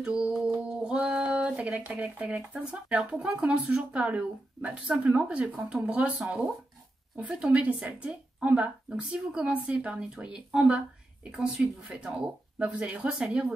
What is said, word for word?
Do, Re, tac tac tac tac tac tac. Alors pourquoi on commence toujours par le haut? Bah tout simplement parce que quand on brosse en haut, on fait tomber les saletés en bas. Donc si vous commencez par nettoyer en bas et qu'ensuite vous faites en haut, bah vous allez ressalir vos